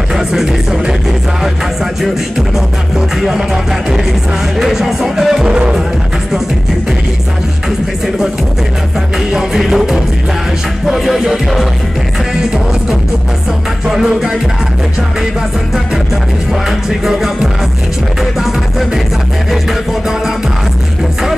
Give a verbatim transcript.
Soleil sur les visages, grâce à Dieu, tout le monde applaudit au moment de l'atterrissage. Les gens sont heureux à la vue splendide du paysage, tous pressés de retrouver la famille en ville ou au village. Oh yo yo yo, essaye rose comme tout passe en Macolo Gaïa. Dès que j'arrive à Santa Catarina, je vois un petit goga place. Je me débarrasse de mes affaires et je me fonds dans la masse.